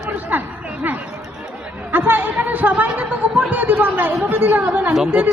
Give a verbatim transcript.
পুরস্কার। হ্যাঁ আচ্ছা, এখানে সবাইকে তো উপর দিয়ে দিব আমরা, এভাবে দিলে হবে না।